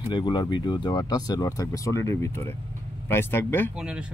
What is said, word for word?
regular video দেওয়াটা সেলোয়ার থাকবে সলিডের ভিতরে, প্রাইস থাকবে পনেরোশো